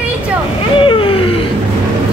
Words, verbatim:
bicho.